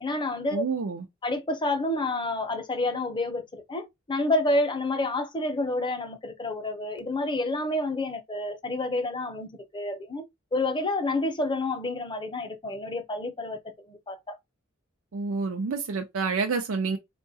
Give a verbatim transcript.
ஏன்னா நான் வந்து ஓ! படிப்பு சார்ந்தும் நான் அத சரியா தான் உபயோகிச்சிருக்கேன். நண்பர்கள் அந்த மாரி ஆசிரியர்களோட நமக்கு இருக்கிற உறவு, இது மாரி எல்லாமே வந்து எனக்கு சரி வகையில தான் அமைஞ்சிருக்கு அப்படின்னு, ஒரு வகையில நன்றி சொல்லணும் அப்படிங்கிற மாரி தான் இருக்கும். என்னுடைய பள்ளி பருவத்த திரும்பி பார்த்தா. ஓ! ரொம்ப சிறப்பு. அழகா சொன்னீங்க.